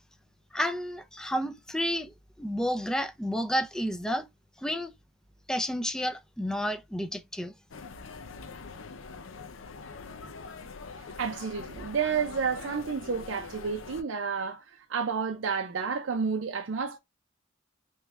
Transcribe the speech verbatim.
And Humphrey Bogra- Bogart is the quintessential noir detective. Absolutely. There's uh, something so captivating uh, about that dark, uh, moody atmosphere